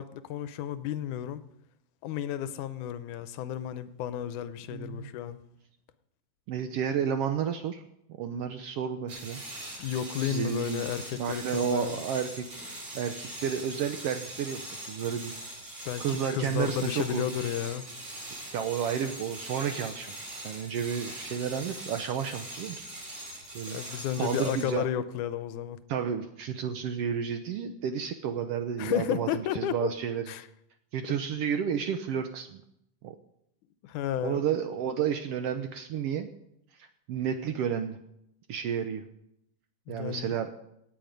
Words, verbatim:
farklı konuşuyor mu bilmiyorum. Ama yine de sanmıyorum ya. Sanırım hani bana özel bir şeydir bu şu an. Ne, diğer elemanlara sor. Onları sor mesela. Yoklayayım mı böyle erkekleri Aynen o kadınları? erkek erkekleri özellikle erkekleri yok. Kızları değil. Belki Kızlar kendi kızlar da arasında çok olur. biliyordur ya. Ya o ayrı bir- o sonraki aşama. Sen önce bir şeyler anlat. Aşama aşama biliyor musun? Böyle Ya biz önce bir paldır agaları güzel. yoklayalım o zaman. Tabii fütursuz yürüyeceğiz diye dediysek de o kadar da değil. Adım adım gideceğiz bazı şeyler. Fütursuz yürüme işin flört kısmı. O, He. onu da o da işin önemli kısmı niye? Netlik önemli. İşe yarıyor. Ya Yani mesela